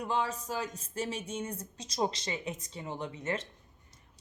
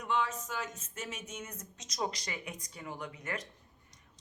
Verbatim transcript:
varsa istemediğiniz birçok şey etken olabilir.